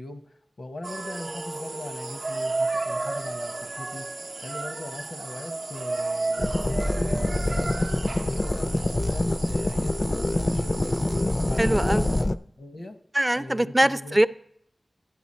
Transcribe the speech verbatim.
يوم وانا برضه يعني محافظ برضه على جسمي ومحافظ على صحتي، لان برضه انا اصلا اوقات حلو أوي. آه، يعني أنت بتمارس رياضة